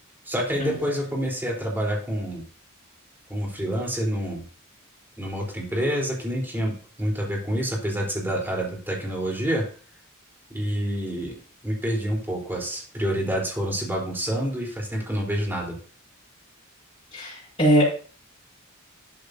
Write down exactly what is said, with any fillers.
Só que aí Hum. depois eu comecei a trabalhar com como freelancer num numa outra empresa que nem tinha muito a ver com isso, apesar de ser da área da tecnologia, e me perdi um pouco. As prioridades foram se bagunçando e faz tempo que eu não vejo nada. É,